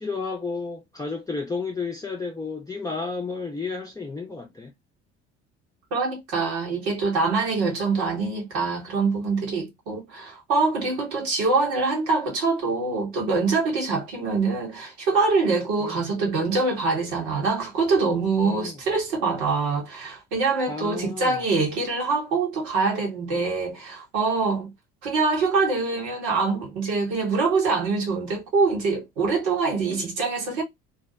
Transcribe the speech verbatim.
필요하고 가족들의 동의도 있어야 되고 네 마음을 이해할 수 있는 것 같아. 그러니까 이게 또 나만의 결정도 아니니까 그런 부분들이 있고, 어, 그리고 또 지원을 한다고 쳐도 또 면접일이 잡히면은 휴가를 내고 가서 또 면접을 봐야 되잖아. 나 그것도 너무 음. 스트레스 받아. 왜냐하면 또 아, 직장이 얘기를 하고 또 가야 되는데, 어, 그냥 휴가 내면 아무, 이제 그냥 물어보지 않으면 좋은데 꼭 이제 오랫동안 이제 이 직장에서